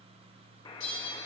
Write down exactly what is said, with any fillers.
(no speech)